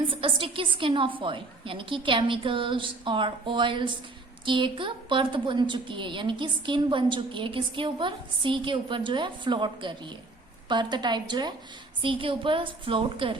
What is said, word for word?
a sticky skin of oil, यानी कि chemicals और ऑयल्स की एक परत बन चुकी है, यानी कि स्किन बन चुकी है किसके ऊपर, सी के ऊपर जो है फ्लोट कर रही है, परत टाइप जो है सी के ऊपर फ्लोट कर रही है।